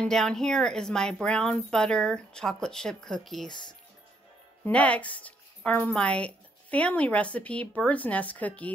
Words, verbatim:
And down here is my brown butter chocolate chip cookies. Next are my family recipe bird's nest cookies.